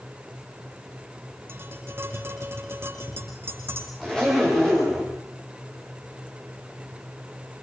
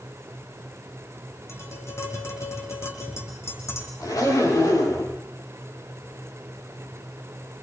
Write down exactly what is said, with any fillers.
(no speech)